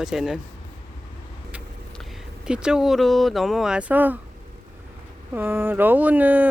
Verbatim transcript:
쟤는 뒤쪽으로 넘어와서 어, 러우는